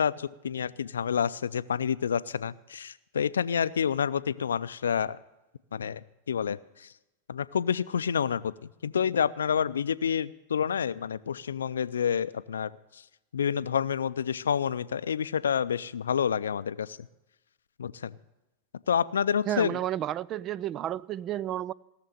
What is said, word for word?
চুক্তি নিয়ে আর কি ঝামেলা আছে যে পানি দিতে যাচ্ছে না। তো এটা নিয়ে আর কি ওনার প্রতি একটু মানুষরা মানে কি বলে আমরা খুব বেশি খুশি না ওনার প্রতি। কিন্তু ওই যে আপনার আবার বিজেপির তুলনায় মানে পশ্চিমবঙ্গে যে আপনার বিভিন্ন ধর্মের মধ্যে যে সমমর্মিতা এই বিষয়টা বেশ ভালো লাগে আমাদের কাছে, বুঝছেন? তো আপনাদের হচ্ছে হ্যাঁ মানে মানে ভারতের যে যে ভারতের যে নর্মাল